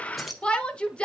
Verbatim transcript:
Why won't you